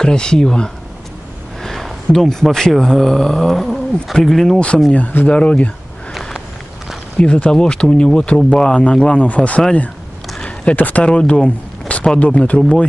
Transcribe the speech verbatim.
красиво. Дом вообще э, приглянулся мне с дороги из-за того, что у него труба на главном фасаде. Это второй дом с подобной трубой.